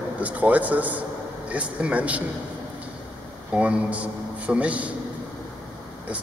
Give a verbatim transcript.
des Kreuzes ist im Menschen. Und für mich ist